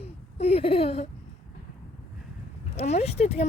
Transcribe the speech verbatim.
А можеш ти тримати?